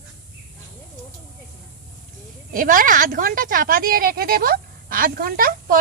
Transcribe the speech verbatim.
এবার আধ ঘন্টা চাপা দিয়ে রেখে দেব। আধ ঘন্টা